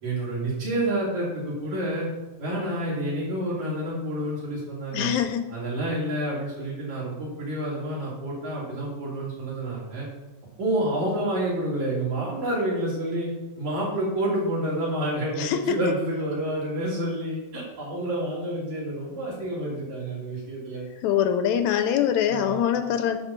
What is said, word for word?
என்னோட நிச்சயதார்த்தத்துக்கு கூட வேணாம் இது என்னைக்கோ ஒரு நாள் தானே போடுவேன்னு சொல்லி சொன்னாங்க. அதெல்லாம் இல்ல அப்படின்னு சொல்லிட்டு நான் ரொம்ப பிடிவாதமா நான் போட்டா அப்படிதான் போடுவேன்னு சொன்னதுனால, அப்பவும் அவங்க வாங்கி குடுக்கல. எங்க மாமனார் வீட்ல சொல்லி மாப்பிள கோட்டு போட்டா தான் மகனே நிச்சயதார்த்தத்துக்கு வருவாருன்னே சொல்லி அவங்கள வாங்க வச்சு என்ன ரொம்ப அசிங்கப்படுத்திட்டாங்க அந்த விஷயத்துல. ஒரு உடையினாலே ஒரு அவமானப்படுற